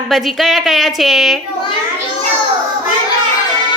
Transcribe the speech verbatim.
શાકભાજી કયા કયા છે?